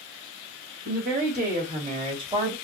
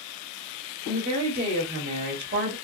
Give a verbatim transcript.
On the very day of her marriage, Barbara